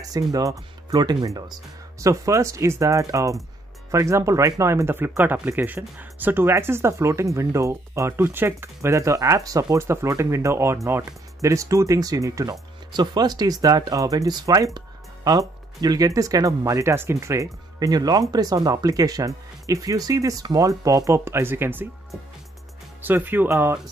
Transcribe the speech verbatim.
the floating windows. So first is that, um, for example, right now I'm in the Flipkart application. So to access the floating window, uh, to check whether the app supports the floating window or not, there is two things you need to know. So first is that uh, when you swipe up, you'll get this kind of multitasking tray. When you long press on the application, if you see this small pop-up, as you can see, so if you uh,